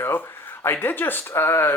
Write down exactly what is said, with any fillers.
I did just uh,